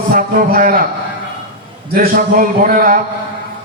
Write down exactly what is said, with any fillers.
ছাত্র ভাইয়েরা, যে সকল বোনেরা